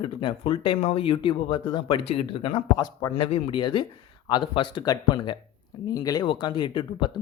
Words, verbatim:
இருக்கேன், ஃபுல் டைமாகவே யூடியூப்பை பார்த்து தான் படிச்சுக்கிட்டு இருக்கேன்னா பாஸ் பண்ணவே முடியாது. அதை ஃபஸ்ட்டு கட் பண்ணுங்கள். நீங்களே உட்காந்து எட்டு டு பத்து